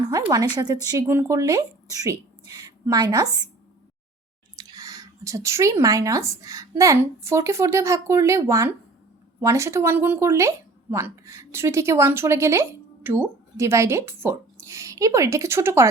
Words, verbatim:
হয়, ওয়ানের সাথে থ্রি গুণ করলে থ্রি মাইনাস, আচ্ছা থ্রি মাইনাস, দেন ফোরকে ফোর দিয়ে ভাগ করলে ওয়ান, ওয়ানের সাথে ওয়ান গুণ করলে ওয়ান, থ্রি থেকে ওয়ান চলে গেলে টু ডিভাইডেড ফোর। এরপর এটাকে ছোট করা